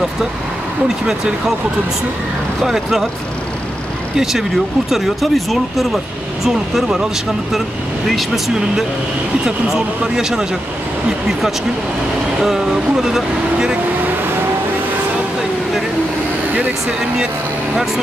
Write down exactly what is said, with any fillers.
tarafta on iki metrelik halk otobüsü gayet rahat geçebiliyor, kurtarıyor. Tabii zorlukları var. Zorlukları var. Alışkanlıkların değişmesi yönünde bir takım zorluklar yaşanacak ilk birkaç gün. Ee, burada da gerek zabıta ekipleri, gerekse emniyet personeli